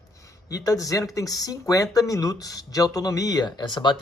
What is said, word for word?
E está dizendo que tem cinquenta minutos de autonomia essa bateria.